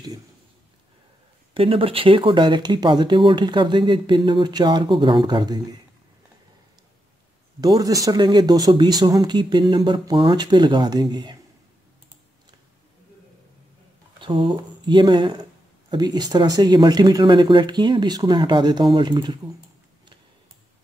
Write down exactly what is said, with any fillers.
Pin number छः को directly positive voltage कर देंगे, पिन नंबर चार को ग्राउंड कर देंगे। दो रजिस्टर लेंगे दो सौ बीस ओम की, पिन नंबर पाँच पे लगा देंगे। तो ये मैं अभी इस तरह से, ये मल्टीमीटर मैंने कनेक्ट किए हैं, अभी इसको मैं हटा देता हूँ मल्टीमीटर को।